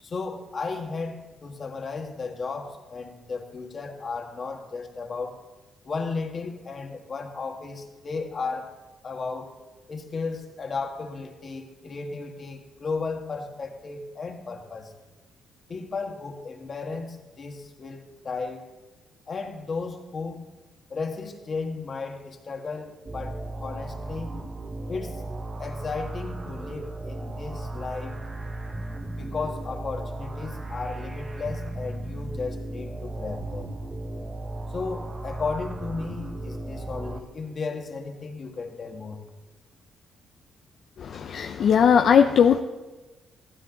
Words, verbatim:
So I had to summarize the jobs and the future are not just about one little and one office, they are about skills, adaptability, creativity, global perspective, and purpose. People who embrace this will thrive, and those who resist change might struggle, but honestly, it's exciting to live in this life because opportunities are limitless and you just need to grab them. So, according to me, is this only? If there is anything, you can tell more. Yeah, I totally